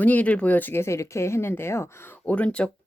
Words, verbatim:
무늬를 보여주기 위해서 이렇게 했는데요. 오른쪽